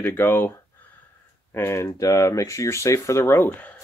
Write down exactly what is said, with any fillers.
to go, and uh, make sure you're safe for the road.